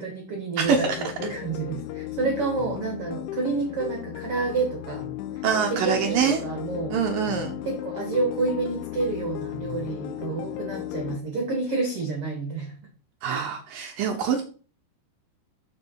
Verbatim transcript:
肉に逃げたっていう感じです。それかもうなんだろう、鶏肉なんか唐揚げとか、ああ唐揚げね、もう、うんうん、結構味を濃いめにつけるような料理が多くなっちゃいますね。逆にヘルシーじゃないみたいな。ああでもこ